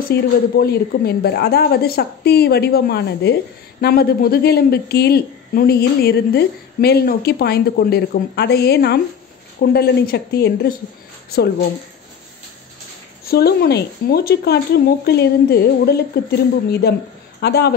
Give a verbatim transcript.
சீறுவது போல் இருக்கும் என்பர். அதாவது சக்தி வடிவமானது நமது முதுகெலும்பு கீழ் நுனியில் இருந்து மேல் நோக்கி பாய்ந்து கொண்டிருக்கும். அதையே நாம் குண்டலினி சக்தி என்று சொல்வோம். சுழுமுனை மூச்சுக்காற்று மூக்கிலிருந்து உடலுக்கு திரும்பும் இதம், அதாவது